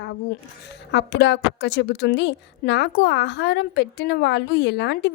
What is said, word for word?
రావు. అప్పుడు ఆ కుక్క చెబుతుంది, నాకు ఆహారం పెట్టిన వాళ్ళు ఎలాంటి